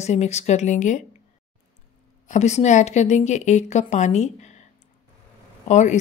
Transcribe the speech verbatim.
से मिक्स कर लेंगे। अब इसमें ऐड कर देंगे एक कप पानी और